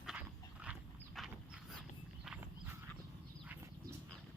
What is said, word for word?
(no speech)